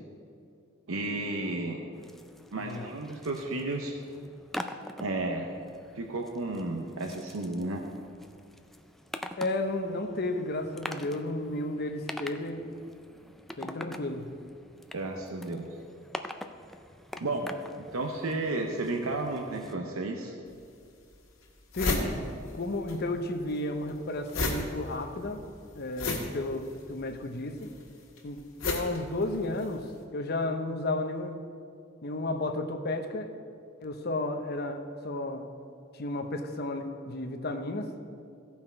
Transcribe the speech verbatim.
E mais um dos teus filhos é, ficou com essa síndrome, né? É, não, não teve, graças a Deus, nenhum deles teve, foi tranquilo. Graças a Deus. Bom, então você, você brincava muito na infância, é isso? Sim, como então eu tive uma recuperação muito rápida, é, pelo que o médico disse. Então aos doze anos eu já não usava nenhum, nenhuma bota ortopédica, eu só, era, só tinha uma prescrição de vitaminas